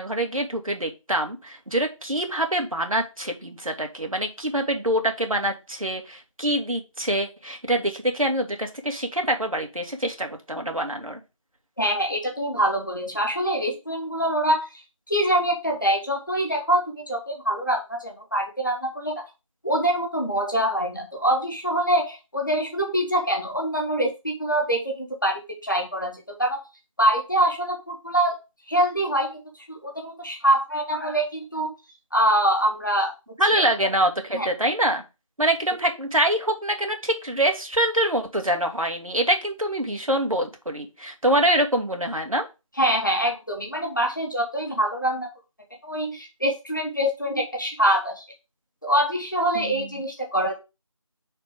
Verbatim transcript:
ঘরে গিয়ে ঢুকে দেখতাম যে ওরা কিভাবে বানাচ্ছে পিৎজাটাকে, মানে কিভাবে ডোটাকে বানাচ্ছে, কি দিচ্ছে। এটা দেখে দেখে আমি ওদের কাছ থেকে শিখে তারপর বাড়িতে এসে চেষ্টা করতাম ওটা বানানোর। হ্যাঁ, হ্যাঁ, এটা তুমি ভালো বলেছো। আসলে রেস্টুরেন্ট গুলোর ওরা কি জানি একটা দেয়, যতই দেখো তুমি যতই ভালো রান্না জানো, বাড়িতে রান্না করলে না ওদের মতো মজা হয় না। তো অদৃশ্য হলে ওদের শুধু পিৎজা কেন, অন্যান্য রেসিপি গুলো দেখে কিন্তু বাড়িতে ট্রাই করা যেত। কারণ বাড়িতে আসলে ফুডগুলা হেলদি হয়, কিন্তু শু- ওদের মতো স্বাদ হয় না বলে কিন্তু আহ আমরা হচ্ছে। ভালো লাগে না অত খেতে, হ্যাঁ, তাই না? মানে কিরম থাক- যাই হোক না কেন ঠিক রেস্টুরেন্টের মতো যেন হয়নি, এটা কিন্তু আমি ভীষণ বোধ করি। তোমারও এরকম মনে হয় না? হ্যাঁ, হ্যাঁ, একদমই। মানে বাসায় যতই ভালো রান্না করতে থাকে ওই রেস্টুরেন্ট রেস্টুরেন্ট একটা স্বাদ আসে। তো অদৃশ্য হলে এই জিনিসটা করা